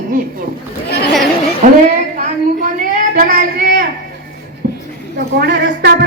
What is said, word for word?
ની પોડ અરે કાન મુકોને જણાય છે તો કોણે રસ્તા